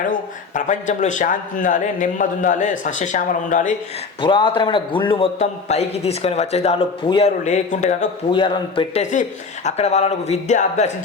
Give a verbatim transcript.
ప్రపంచంలో శాంతి ఉండాలి, నెమ్మది ఉండాలి, సస్యశ్యామలం ఉండాలి. పురాతనమైన గుళ్ళు మొత్తం పైకి తీసుకొని వచ్చేసి దానిలో పూజారులు లేకుంటే కనుక పూజారులను పెట్టేసి అక్కడ వాళ్ళకు విద్య అభ్యసించి